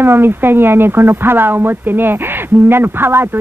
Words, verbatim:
も水谷はねこのパワーを持ってねみんなのパワーと